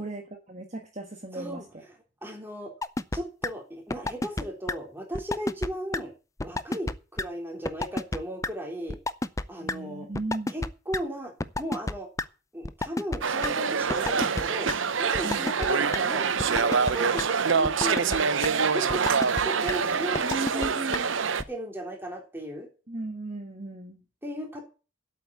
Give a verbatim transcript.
高齢化がめちゃくちゃ進んでおりまして、あのちょっと、まあ、下手すると私が一番若いくらいなんじゃないかって思うくらい、あの、うん、結構な、もうあの多分ってるんじゃないかなっていう、うんうんうん、っていうか